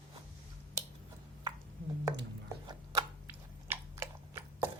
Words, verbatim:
อืม